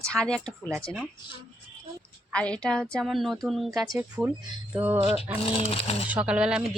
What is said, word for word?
ছাদে একটা ফুল আছে না, আর এটা হচ্ছে আমার নতুন গাছের ফুল। তো আমি সকালবেলা আমি